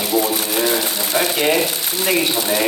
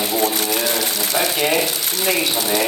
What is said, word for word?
이거 오늘 짧게 끝내기 전에